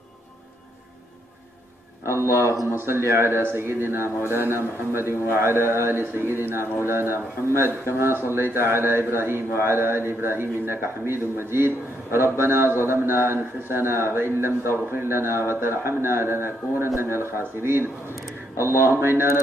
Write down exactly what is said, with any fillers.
اللهم صل على سيدنا مولانا محمد وعلى آل سيدنا مولانا محمد كما صليت على إبراهيم وعلى آل إبراهيم إنك حميد مجيد. ربنا ظلمنا أنفسنا وإن لم تغفر لنا وترحمنا لنكونن من الخاسرين. اللهم إنا